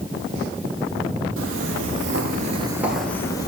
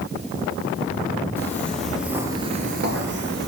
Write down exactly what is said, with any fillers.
(no speech)